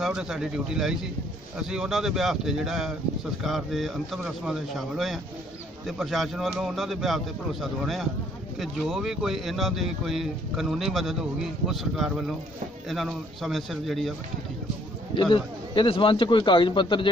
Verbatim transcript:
ਸਾਹਿਬ ਨੇ ਸਾਡੀ ਡਿਊਟੀ ਲਾਈ ਸੀ। ਅਸੀਂ ਉਹਨਾਂ ਦੇ ਬਿਹਾਫ ਤੇ ਜਿਹੜਾ ਸੰਸਕਾਰ ਦੇ ਅੰਤਮ ਰਸਮਾਂ ਦੇ ਸ਼ਾਮਲ ਹੋਏ ਹਾਂ ਤੇ ਪ੍ਰਸ਼ਾਸਨ ਵੱਲੋਂ ਉਹਨਾਂ ਦੇ ਬਿਹਾਫ ਤੇ ਭਰੋਸਾ ਦਿਵਾਉਣੇ ਆ ਕਿ ਜੋ ਵੀ ਕੋਈ ਇਹਨਾਂ ਦੀ ਕੋਈ ਕਾਨੂੰਨੀ ਮਦਦ ਹੋਊਗੀ ਉਹ ਸਰਕਾਰ ਵੱਲੋਂ ਇਹਨਾਂ ਨੂੰ ਸਮੇਂ ਸਿਰ ਜਿਹੜੀ ਆ ਕੀਤੀ ਜਾਊਗੀ। ਇਹਦੇ ਇਹਦੇ ਸੰਬੰਧ 'ਚ ਕੋਈ ਕਾਗਜ਼ ਪੱਤਰ